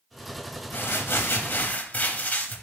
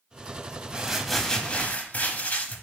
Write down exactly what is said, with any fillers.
(no speech)